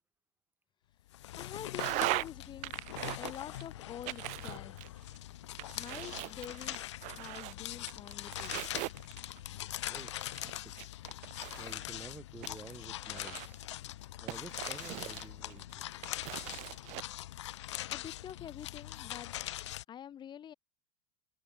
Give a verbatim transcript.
I have been visiting a lot of old sites. Miles Davis has been on the tour. Oh, classic. Now you can never go wrong with Miles. Now which genre are you in? A bit of everything, but I am really